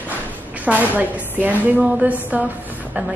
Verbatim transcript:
tried like sanding all this stuff and like